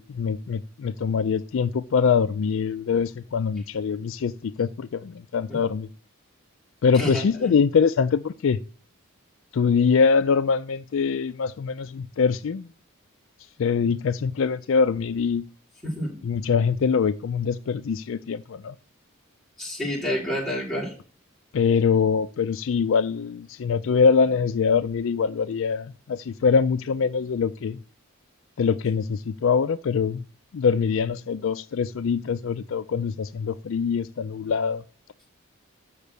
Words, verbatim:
Me, me- me tomaría el tiempo para dormir de vez en cuando, me echaría mis siesticas porque a mí me encanta dormir. Pero pues sí, sería interesante porque tu día normalmente más o menos un tercio se dedica simplemente a dormir y, y mucha gente lo ve como un desperdicio de tiempo, ¿no? Sí, tal cual, tal cual. Pero, pero sí, igual, si no tuviera la necesidad de dormir, igual lo haría, así fuera mucho menos de lo que, de lo que necesito ahora, pero dormiría, no sé, dos, tres horitas, sobre todo cuando está haciendo frío, está nublado.